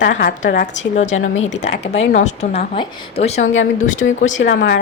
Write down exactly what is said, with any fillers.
তার হাতটা রাখছিল যেন মেহেদিটা একেবারে নষ্ট না হয়। তো ওর সঙ্গে আমি দুষ্টুমি করছিলাম আর